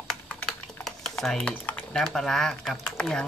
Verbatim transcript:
ใส่น้ำปลาร้ากับยัง